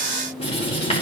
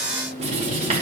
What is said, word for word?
(no speech)